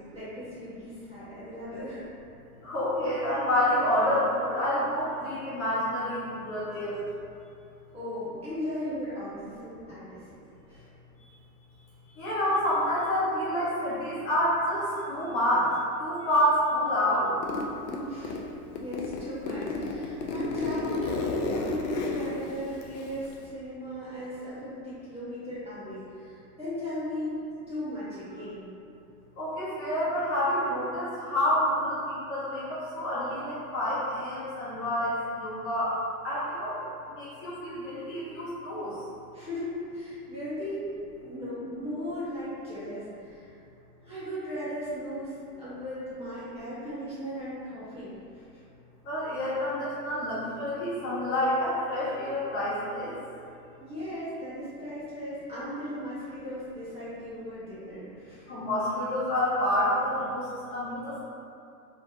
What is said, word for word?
Let me Swiggy salad. Okay, then while you order food, I'll go create imaginary doodle gift. Oh, enjoy your obsessive anticipation. You know, sometimes I feel like cities are just too much, too fast, too loud. Yes, too much. One town over there, and the nearest cinema is a fifty kilometer away. Then tell me too much again. Okay, fair, but have you noticed how rural people wake up so early, like five a m, sunrise, yoga, and you know, makes you feel guilty if you snooze? Guilty? No, more like jealous. I would rather snooze uh, with my air conditioner and coffee. Well, air conditioner, luxury, sunlight, and fresh air priceless. Yes, that is priceless until mosquitoes decide to ruin dinner. Mosquitoes are part of the ecosystem. We just